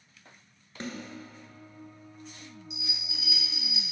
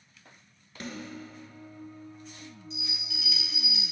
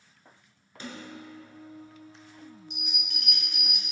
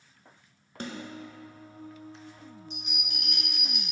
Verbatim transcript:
(no speech)